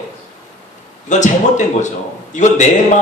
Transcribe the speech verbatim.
이건 잘못된 거죠. 이건 내 마음